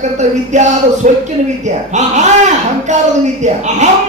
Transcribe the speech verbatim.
ವಿದ್ಯೆ ಅದು ಸೊಕ್ಕಿನ ವಿದ್ಯೆ, ಅಹಂಕಾರದ ವಿದ್ಯೆ.